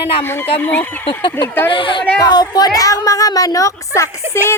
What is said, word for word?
Namon kamo. Kaupod ang mga manok, saksin.